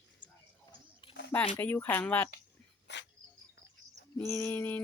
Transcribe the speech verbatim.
บ้านก็อยู่ข้างวัดนี่นี่